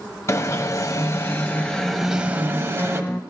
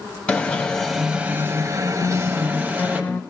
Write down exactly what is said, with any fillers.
(no speech)